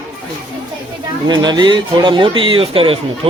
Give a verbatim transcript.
तुमने नली थोड़ा मोटी यूज करो इसमें।